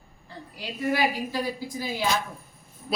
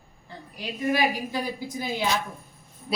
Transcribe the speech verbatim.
ఏంటిగా గింత తెప్పించిన ఆకు